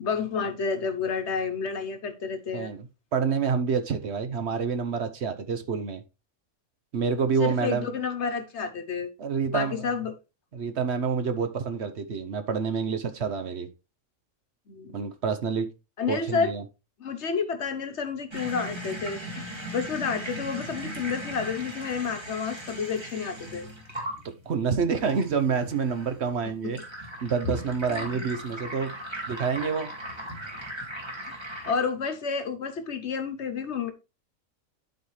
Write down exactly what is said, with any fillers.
Bunk मारते रहते हैं पूरा टाइम, लड़ाइयाँ करते रहते हैं। हैं। पढ़ने में हम भी अच्छे थे भाई, हमारे भी नंबर अच्छे आते थे स्कूल में। मेरे को भी वो सिर्फ एक मैडम, दो के नंबर अच्छे आते थे, रीता बाकी सब। रीता मैम है, वो मुझे बहुत पसंद करती थी, मैं पढ़ने में इंग्लिश अच्छा था मेरी। उन पर्सनली अनिल कोचिंग सर, लिया। मुझे नहीं पता अनिल सर मुझे क्यों डांटते थे। बस वो डांटते थे, वो बस अपनी खुंदस निकालते थे, क्योंकि मेरे मैथ का मार्क्स कभी भी अच्छे नहीं आते थे। तो खुन्नस नहीं दिखाएंगे जब मैथ्स में नंबर कम आएंगे, दस दस नंबर आएंगे बीस में से, तो दिखाएंगे वो। और ऊपर से ऊपर से पीटीएम पे भी मम्मी